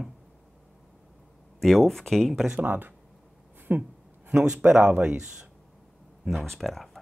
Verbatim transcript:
Eu fiquei impressionado. Não esperava isso. Não esperava.